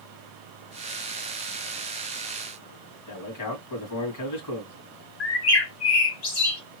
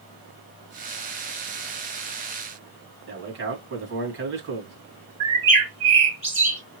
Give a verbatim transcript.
Yeah, look out where the foreign code is closed.